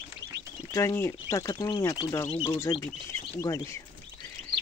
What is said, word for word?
Это они так от меня туда в угол забились, испугались.